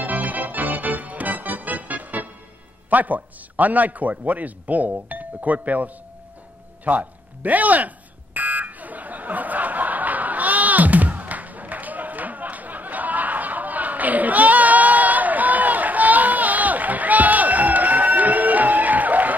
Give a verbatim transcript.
Five points. On night court, what is Bull, the court bailiff's type? Bailiff! ah! ah!